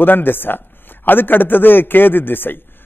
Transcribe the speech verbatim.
புதன் திசை. அதுக்கு அடுத்தது கேது திசை.